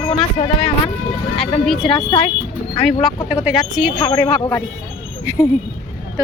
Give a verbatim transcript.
না হয়ে যাবে আমার একদম বিচ রাস্তায় আমি ব্লগ করতে করতে যাচ্ছি, ভাগরে ভাগো গাড়ি।